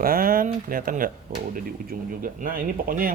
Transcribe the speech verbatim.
Kan kelihatan nggak? Oh, udah di ujung juga. Nah, ini pokoknya yang